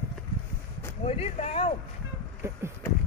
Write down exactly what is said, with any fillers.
Ngồi đi vào.